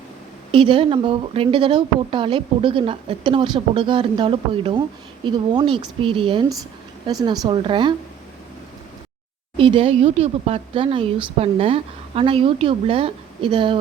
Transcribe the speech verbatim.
இதை நம்ம ரெண்டு தடவை போட்டாலே பொடுகு நான் எத்தனை வருஷம் பொடுகாக இருந்தாலும் போயிடும். இது ஓன் எக்ஸ்பீரியன்ஸ் ப்ளஸ் நான் சொல்கிறேன். இதை யூடியூப் பார்த்து தான் நான் யூஸ் பண்ணேன். ஆனால் யூடியூப்பில் இதை